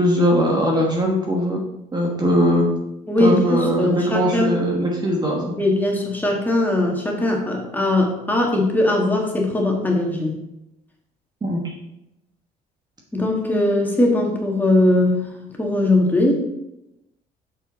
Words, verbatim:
à à leurs jeunes pour, heu heu, peu Oui, peuvent, bien heu, sûr, déclencher chacun les crises d'asthme. oui, bien sûr, chacun, heu, chacun, heu, a a et peut avoir ses propres allergies. Mmh. Donc heu, c'est bon pour, heu, pour aujourd'hui.